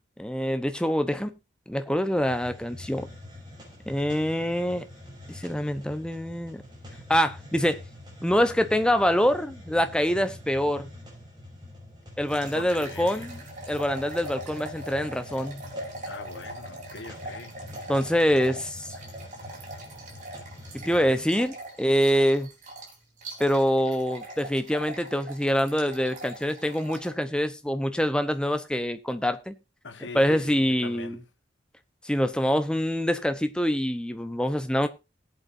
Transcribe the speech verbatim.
Eh, de hecho, deja, me acuerdo de la canción. Eh, dice lamentable. Ah, dice, no es que tenga valor, la caída es peor. El barandal del balcón, el barandal del balcón me hace entrar en razón. Ah, bueno, ok, ok. Entonces, ¿qué te iba a decir? Eh, pero definitivamente tenemos que seguir hablando de, de canciones. Tengo muchas canciones o muchas bandas nuevas que contarte. ¿Te Así, parece yo si, también. si nos tomamos un descansito y vamos a cenar